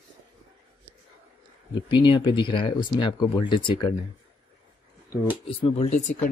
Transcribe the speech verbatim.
जो पिन यहाँ पे दिख रहा है उसमें आपको वोल्टेज चेक करना है। तो इसमें वोल्टेज चेक करना